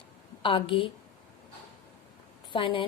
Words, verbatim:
आगे फाइनेंस